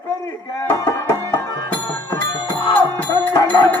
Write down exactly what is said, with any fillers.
பெருக